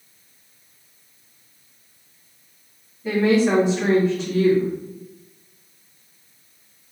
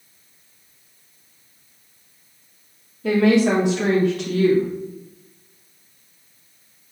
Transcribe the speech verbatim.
It may sound strange to you.